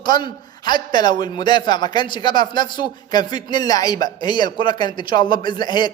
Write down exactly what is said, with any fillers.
حتى لو المدافع ما كانش جابها في نفسه، كان في اتنين لعيبه، هي الكره كانت ان شاء الله باذن الله هي